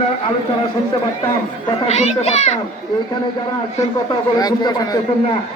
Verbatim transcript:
আলোচনা শুনতে পারতাম, কথা শুনতে পারতাম। এখানে যারা আসছেন কথা বলে শুনতে পারতেছেন না।